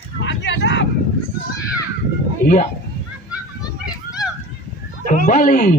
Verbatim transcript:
Iya. Kembali